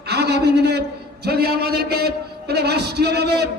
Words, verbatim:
আগামী দিনে যদি আমাদেরকে রাষ্ট্রীয়ভাবে